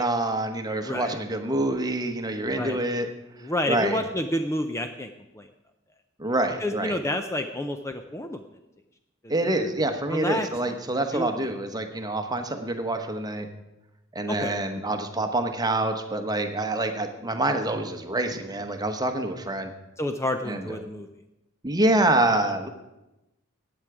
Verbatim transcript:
on, you know, if you're watching a Right. good movie, you know, you're into Right. it. Right, if you're Right. watching a good movie, I can't complain about that. Right, Because, you know, right. that's, like, almost like a form of meditation 'cause It you're is, yeah, for me it is. So, like relaxing so while that's what I'll doing it. do is, like, you know, I'll find something good to watch for the night, and Okay. then I'll just plop on the couch, but, like, I I like, I my mind is always just racing, man. Like, I was talking to a friend, So it's hard to and, enjoy uh the movie. Yeah.